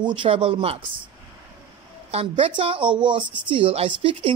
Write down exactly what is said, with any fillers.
Travel Max. And better or worse still, I speak English.